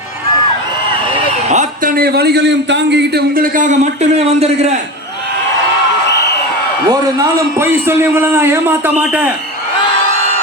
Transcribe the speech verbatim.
அத்தனை வழிகளையும் தாங்கிக்கிட்டு உங்களுக்காக மட்டுமே வந்திருக்கிறேன். ஒரு நாளும் பொய் சொல்லி உங்களை நான் ஏமாத்த மாட்டேன்.